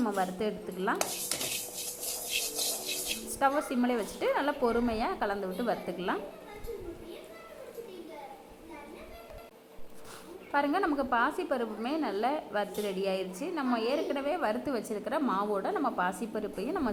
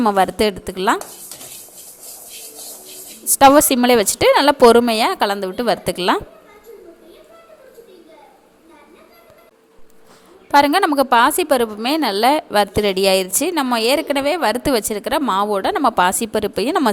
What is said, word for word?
நம்ம வறுத்து எடுத்துக்கலாம். ஸ்டவ்வை சிம்மிலே வச்சுட்டு நல்லா பொறுமையாக கலந்து விட்டு வறுத்துக்கலாம். பாருங்கள், நமக்கு பாசிப்பருப்புமே நல்லா வறுத்து ரெடி ஆயிடுச்சு. நம்ம ஏற்கனவே வறுத்து வச்சுருக்கிற மாவோட நம்ம பாசிப்பருப்பையும் நம்ம